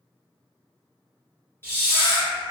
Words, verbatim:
(no speech)